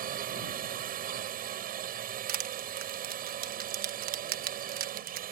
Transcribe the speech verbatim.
(no speech)